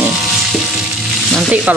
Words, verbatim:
Nanti kalau